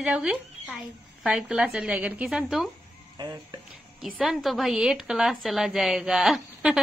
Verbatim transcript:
जाओगी? Five five class चल जाएगा। किशन तुम? एट। किशन तो भाई एट क्लास चला जाएगा।